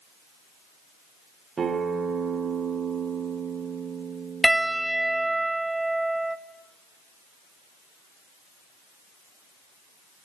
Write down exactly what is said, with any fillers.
(no speech)